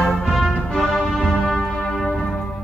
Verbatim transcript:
(no speech)